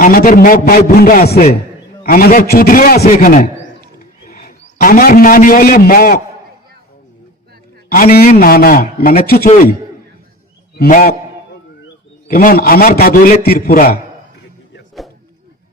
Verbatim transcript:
আমাদের মগ ভাই বোনরা আছে, আমাদের চৌধুরীও আছে এখানে। আমার নানি হলে মগ, আনি নানা মানে চুচুই মগ। কেমন? আমার দাদু হলে ত্রিপুরা।